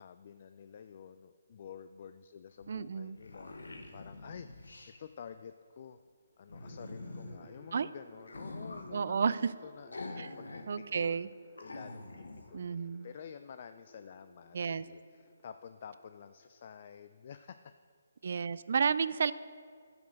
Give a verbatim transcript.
sabi na nila yun, bored, bored sila sa buhay Mm. nila. Parang, ay, ito target ko. Ano, asarin ko nga. Yung mga Ay! gano'n. Oo, may Oo. mga ganito na ano eh, 'pag nagpikon, Okey. eh, lalong pipikutin. Mhm. Pero ayun, maraming salamat. Yes. Sige, tapon-tapon lang sa side. Yes, maraming sal